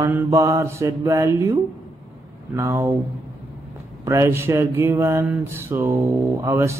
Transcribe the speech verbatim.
one bar set value. Now pressure given, so our